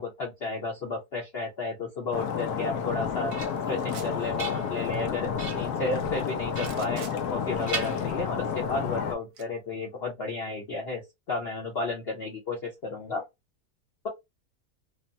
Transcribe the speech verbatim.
वो थक जाएगा, सुबह फ्रेश रहता है, तो सुबह उठ कर के आप थोड़ा-सा स्ट्रेचिंग कर लें, वॉर्मअप ले लें। अगर नींद से फिर भी नहीं कर पाए तो कॉफ़ी वगैरह पी लें और उसके बाद वर्कआउट करें, तो ये बहुत बढ़िया आइडिया है। इसका मैं अनुपालन करने की कोशिश करूँगा।